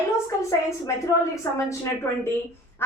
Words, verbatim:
biological science మెథడాలజీకి సంబంధించినటువంటి